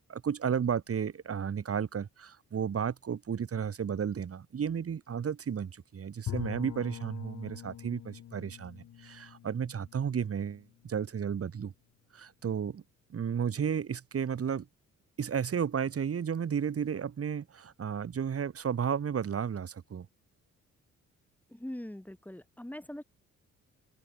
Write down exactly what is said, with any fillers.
अ, कुछ अलग बातें अ, निकाल कर वो बात को पूरी तरह से बदल देना, ये मेरी आदत सी बन चुकी है, जिससे मैं भी परेशान हूँ, मेरे साथी भी पश परेशान हैं और मैं चाहता हूँ कि मैं जल्द से जल्द बदलूँ। तो मुझे इसके मतलब इस ऐसे उपाय चाहिए जो मैं धीरे-धीरे अपने अ, जो है स्वभाव में बदलाव ला सकूँ। हुँ, बिल्कुल। अब मैं समझ